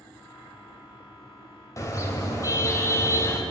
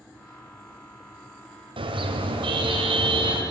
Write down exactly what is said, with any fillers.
(no speech)